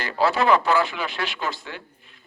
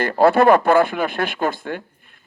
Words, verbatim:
অথবা পড়াশোনা শেষ করছে